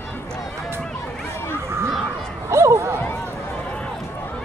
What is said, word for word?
Oh!